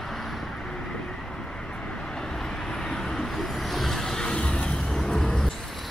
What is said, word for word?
(no speech)